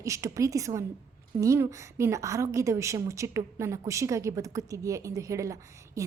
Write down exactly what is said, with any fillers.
ಇಷ್ಟು ಪ್ರೀತಿಸುವ ನೀನು ನಿನ್ನ ಆರೋಗ್ಯದ ವಿಷಯ ಮುಚ್ಚಿಟ್ಟು ನನ್ನ ಖುಷಿಗಾಗಿ ಬದುಕುತ್ತಿದೆಯಾ ಎಂದು ಹೇಳಲ್ಲ.